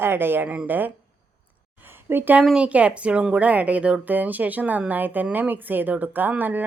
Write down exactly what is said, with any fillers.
Add ചെയ്യാനുണ്ട്. Vitamin E ക്യാപ്സ്യൂളും കൂടെ add ചെയ്ത് കൊടുത്തതിന് ശേഷം നന്നായി തന്നെ മിക്സ് ചെയ്ത് കൊടുക്കാം. നല്ല